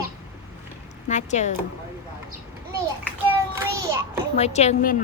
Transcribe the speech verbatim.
Na trường. Mơ trường miền